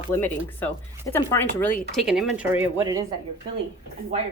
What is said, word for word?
limiting. So it's important to really take an inventory of what it is that you're feeling and why you're